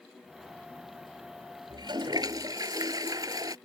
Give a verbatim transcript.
(no speech)